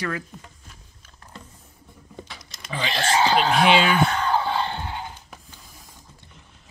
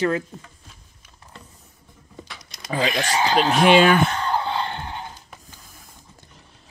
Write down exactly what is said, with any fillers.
through it. Alright, that's the thing here.